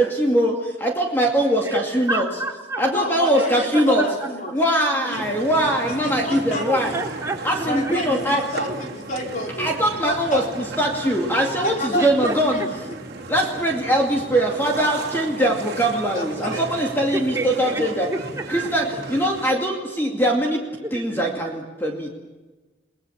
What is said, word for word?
Chimo, I thought my own was cashew nut. I thought my own was cashew nut. Why? Why? Mama eat them. Why? As in peanut, I, I thought my own was pistachio. I said, what is going on? Gone. Let's pray the Elvis prayer. Father, change their vocabularies. And someone is telling me total change that. Christian, you know, I don't see, there are many things I can permit.